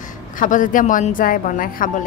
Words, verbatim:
খাব যেতিয়া মন যায় বনাই খাবলৈ